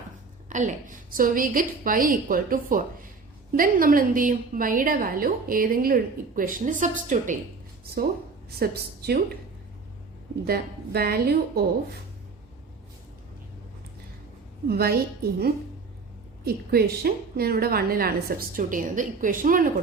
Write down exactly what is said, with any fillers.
അല്ലേ? So we get y equal to four. Then നമ്മൾ എന്ത് ചെയ്യും? വൈയുടെ വാല്യൂ ഏതെങ്കിലും ഒരു ഇക്വേഷനിൽ സബ്സ്റ്റിറ്റ്യൂട്ട് ചെയ്യും. So substitute the value of y in equation, ഞാൻ ഇവിടെ വണ്ണിലാണ് സബ്സ്റ്റിറ്റ്യൂട്ട് ചെയ്യുന്നത്, ഇക്വേഷൻ വണ്ണ്